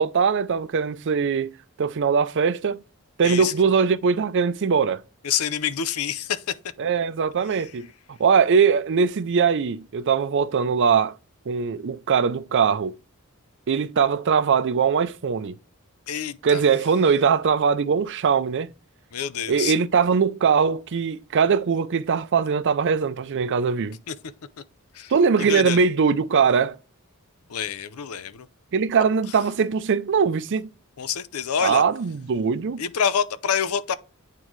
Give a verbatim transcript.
voltar, né? Tava querendo ser até o final da festa. Terminou que Isso. duas horas depois tava querendo ir embora. Eu sou inimigo do fim. É, exatamente. Olha, e nesse dia aí, eu tava voltando lá com o cara do carro. Ele tava travado igual um iPhone. Quer Eita, dizer, iPhone não, ele tava travado igual um Xiaomi, né? meu E- Deus. Ele tava no carro que cada curva que ele tava fazendo, eu tava rezando pra chegar em casa vivo. Tu lembra Que que ele era doideira. meio doido, o cara? Lembro, lembro. Aquele cara não tava cem por cento não, vice. Com certeza. Olha, Tá doido. e pra voltar, para eu voltar